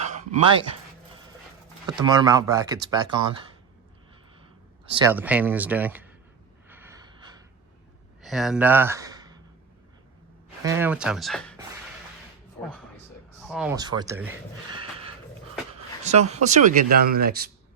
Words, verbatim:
Might put the motor mount brackets back on. See how the painting is doing. And, uh, man, what time is it? four twenty-six. Almost four thirty. So, let's see what we get done in the next